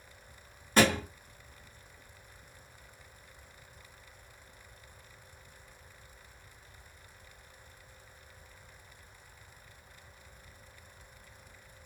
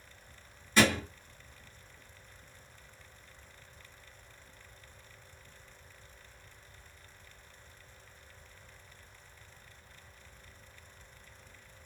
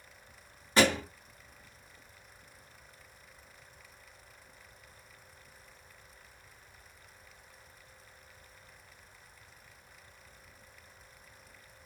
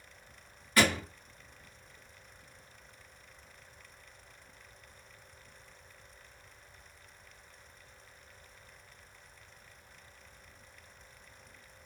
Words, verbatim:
(no speech)